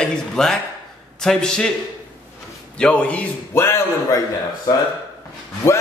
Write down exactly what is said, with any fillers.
he's black type shit. Yo, he's wildin' right now, son. Well